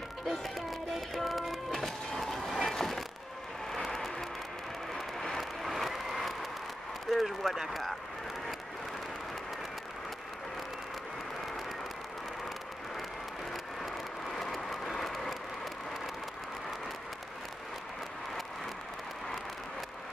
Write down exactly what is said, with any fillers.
The static on the top. There's what I got.